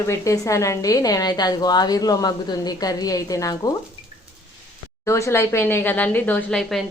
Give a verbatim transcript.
పెట్టేశానండి నేనైతే. అది ఆవిరిలో మగ్గుతుంది కర్రీ అయితే. నాకు దోశలు అయిపోయినాయి కదండి. దోశలు అయిపోయిన